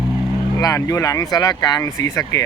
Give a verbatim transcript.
ร้านอยู่หลังศาลากลางศรีสะเกษ